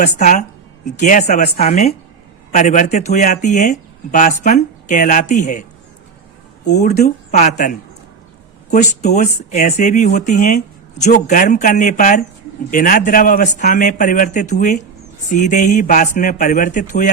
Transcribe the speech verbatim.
अवस्था गैस अवस्था में परिवर्तित हो जाती है, वाष्पन कहलाती है। ऊर्ध्वपातन, कुछ ठोस ऐसे भी होती हैं जो गर्म करने पर बिना द्रव अवस्था में परिवर्तित हुए सीधे ही वाष्प में परिवर्तित हो